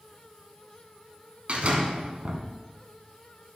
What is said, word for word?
(no speech)